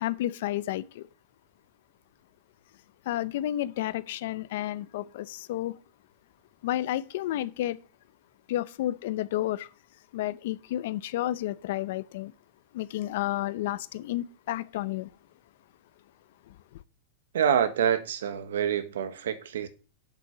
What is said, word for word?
amplifies I Q, uh, giving it direction and purpose. So while I Q might get your foot in the door, but E Q ensures you thrive, I think, making a lasting impact on you. Yeah, that's uh, very perfectly